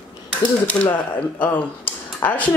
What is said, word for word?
This is the color. Um, I actually